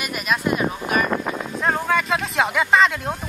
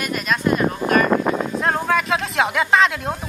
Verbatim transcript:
在家晒点龙干，晒龙干挑点小的，大的留东。